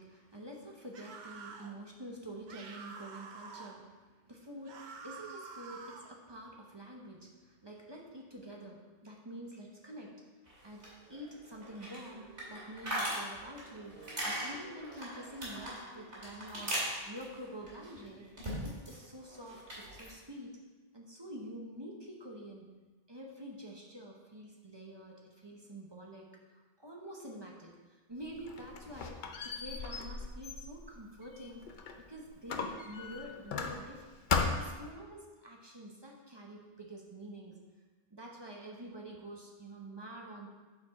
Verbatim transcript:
And let's not forget the emotional storytelling in Korean culture. The food isn't just food, it's a part of language. Like, let's eat together, that means let's connect. And eat something warm, that means I care about you. And even when confessing love with grandma's Yokobo Ganje, it's so soft, it's so sweet, and so uniquely Korean. Every gesture feels layered, it feels symbolic, almost cinematic. Maybe that's why the K-dramas feel so comforting because they mirror real life. The smallest actions that carry biggest meanings. That's why everybody goes, you know, mad on